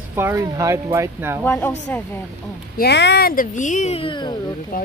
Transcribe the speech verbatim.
Fahrenheit right now? one oh seven. Oh. Yan, the view.